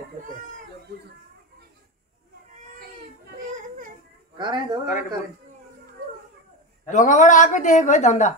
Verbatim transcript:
करें दो करें दो आके देख भाई धंधा